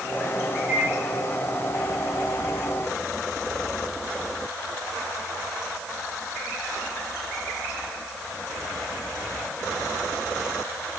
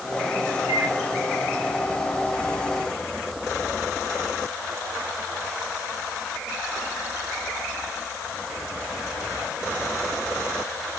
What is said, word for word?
(no speech)